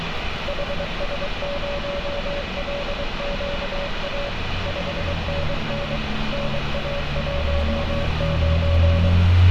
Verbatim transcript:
(no speech)